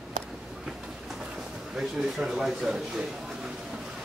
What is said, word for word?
Make sure you turn the lights out and shit.